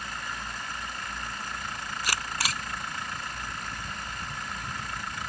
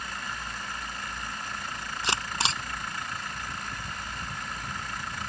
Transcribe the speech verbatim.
(no speech)